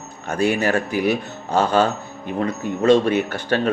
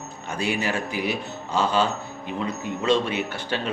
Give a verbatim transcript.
அதே நேரத்தில் ஆகா, இவனுக்கு இவ்வளவு பெரிய கஷ்டங்கள்